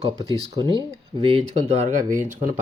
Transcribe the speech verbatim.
cup తీసుకొని వేయించుకొని ద్వారగా వేయించుకొని